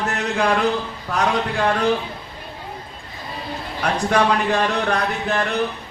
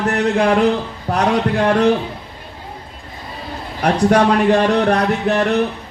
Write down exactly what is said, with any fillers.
దేవి గారు, పార్వతి గారు, అచ్యుతామణి గారు, రాధిక్ గారు,